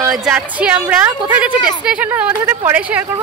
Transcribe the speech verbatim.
যাচ্ছি আমরা, কোথায় যাচ্ছি ডেস্টিনেশনটা আমাদের সাথে পরে শেয়ার করবো।